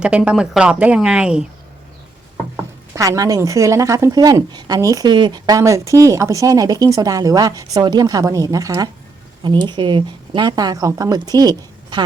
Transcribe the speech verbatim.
จะเป็นปลาหมึกกรอบได้ยังไงผ่านมาหนึ่งคืนแล้วนะคะเพื่อนๆอันนี้คือปลาหมึกที่เอาไปแช่ในเบกกิ้งโซดาหรือว่าโซเดียมคาร์บอเนตนะคะอันนี้คือหน้าตาของปลาหมึกที่